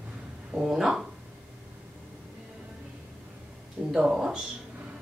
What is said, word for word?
uno, dos,